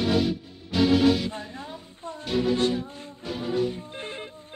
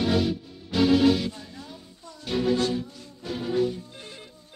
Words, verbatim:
हरा